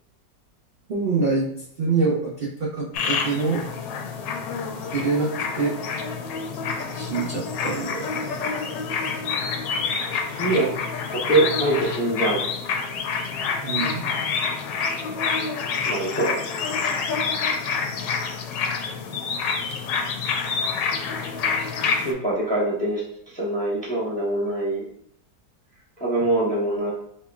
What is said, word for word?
本来包を開けたかったけど開けれなくて死んじゃった。包を開けないと死んじゃう。うん。スーパーで買える電子機じゃない、生でもない、食べ物でもなく